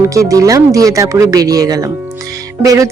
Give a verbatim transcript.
দিলাম, দিয়ে তারপরে বেরিয়ে গেলাম। বেরোতে